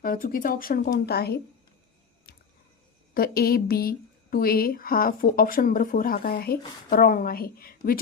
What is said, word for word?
चुकीचा ऑप्शन कोणता आहे तर ए बी टू ए हा फो ऑप्शन नंबर फोर हा काय आहे रॉंग आहे. विच